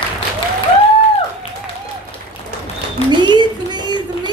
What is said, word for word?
Meet